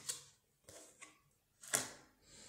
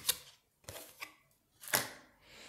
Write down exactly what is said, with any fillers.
(no speech)